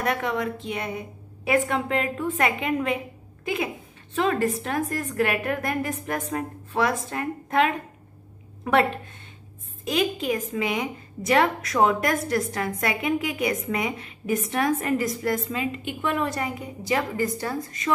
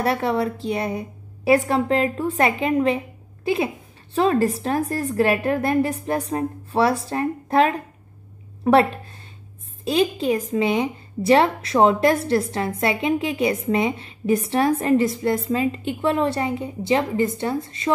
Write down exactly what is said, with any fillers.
ज़्यादा कवर किया है as compare to second way, ठीक है। So distance is greater than displacement, first and third. But एक केस में जब शॉर्टेस्ट डिस्टेंस, सेकेंड के केस में डिस्टेंस एंड डिस्प्लेसमेंट इक्वल हो जाएंगे जब डिस्टेंस